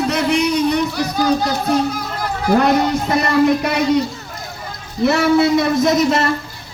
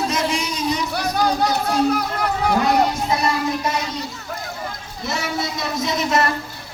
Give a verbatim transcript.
देवी school तफसील वाली सलाम निकाई या मैं नवजरीबा